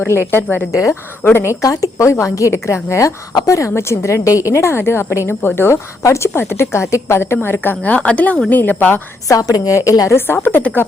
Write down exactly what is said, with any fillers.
ஒரு லெட்டர் வருது. உடனே கார்த்திக் போய் வாங்கி எடுக்கிறாங்க. அப்போ ராமச்சந்திரன் டே என்னடா அது அப்படின்னு போதும் படிச்சு பார்த்துட்டு கார்த்திக் பதட்டமா இருக்காங்க. அதெல்லாம் ஒன்றும் இல்லப்பா, சாப்பிடுங்க, எல்லாரும் சாப்பிட்டதுக்கு